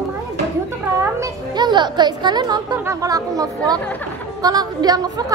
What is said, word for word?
Lumayan buat YouTube rame. Ya enggak guys, kalian nonton kan kalau aku nge-vlog. Kalau dia nge-vlog